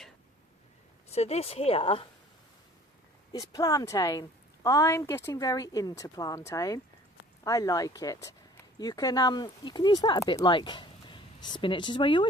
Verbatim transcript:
So this here is plantain. I'm getting very into plantain. I like it. You can um you can use that a bit like spinach as well. You always